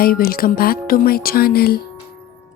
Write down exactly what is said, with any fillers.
Hi, welcome back to my channel.